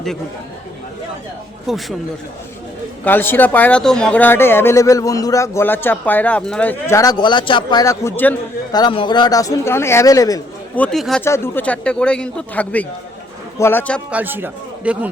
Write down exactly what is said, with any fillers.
দেখুন খুব সুন্দর কালশিরা পায়রা তো মগরাহাটে অ্যাভেলেবেল বন্ধুরা। গলার চাপ পায়রা আপনারা যারা গলার চাপ পায়রা খুঁজছেন তারা মগরাহাট আসুন, কারণ অ্যাভেলেবেল প্রতি খাঁচায় দুটো চারটে করে কিন্তু থাকবেই গলা চাপ কালশিরা। দেখুন